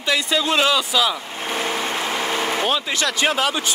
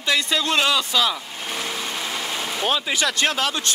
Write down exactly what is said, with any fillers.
Tem segurança. Ontem já tinha dado